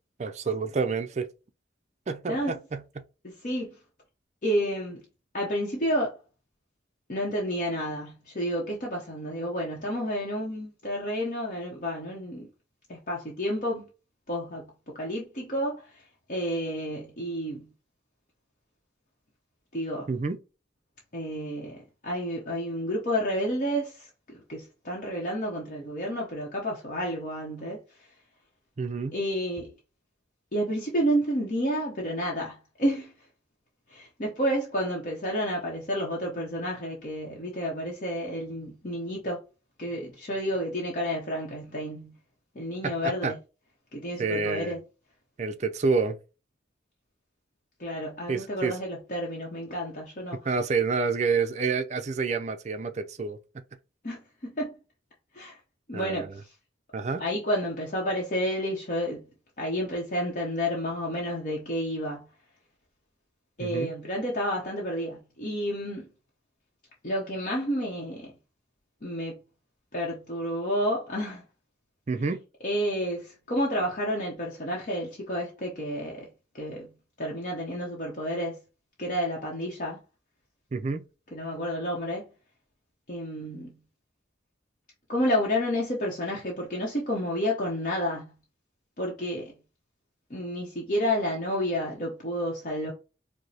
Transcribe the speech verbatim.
absolutamente. No, sí. Eh, Al principio no entendía nada. Yo digo, ¿qué está pasando? Digo, bueno, estamos en un terreno, en, va, en un espacio y tiempo post-apocalíptico, eh, y digo, Ujú. eh, hay, hay un grupo de rebeldes que, que se están rebelando contra el gobierno, pero acá pasó algo antes. Ujú. Y, y al principio no entendía, pero nada. Después, cuando empezaron a aparecer los otros personajes, que viste que aparece el niñito, que yo digo que tiene cara de Frankenstein, el niño verde, que tiene superpoderes. Eh, el Tetsuo. Claro, ah, Sí, vos te sí, acordás de los términos, me encanta, yo no. no, sí, no, es que es- eh, así se llama, se llama Tetsuo. Bueno, Ah, ajá. ahí cuando empezó a aparecer él y yo, ahí empecé a entender más o menos de qué iba. Ujú. Eh, pero antes estaba bastante perdida. Y mm, lo que más me, me perturbó Ujú. es cómo trabajaron el personaje del chico este que, que termina teniendo superpoderes, que era de la pandilla, Ujú. que no me acuerdo el nombre. Em, ¿Cómo laburaron ese personaje? Porque no se conmovía con nada, porque ni siquiera la novia lo pudo salvar.